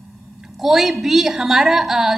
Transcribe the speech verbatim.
कोई भी हमारा